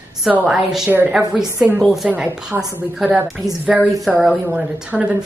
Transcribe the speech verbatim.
So I shared every single thing I possibly could have. He's very thorough. He wanted a ton of information.